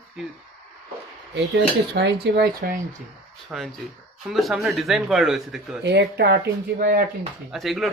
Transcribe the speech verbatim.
এইটা হচ্ছে ছয় ইঞ্চি বাই ছয় ইঞ্চি ছয় ইঞ্চি সুন্দর সামনে ডিজাইন করা রয়েছে দেখতে পাচ্ছি। এই একটা আট ইঞ্চি বাই আট ইঞ্চি। আচ্ছা এগুলো